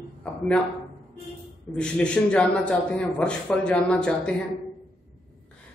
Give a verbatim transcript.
अपना विश्लेषण जानना चाहते हैं, वर्षफल जानना चाहते हैं,